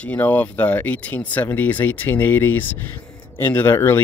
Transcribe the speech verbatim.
you know, of the eighteen seventies, eighteen eighties into the early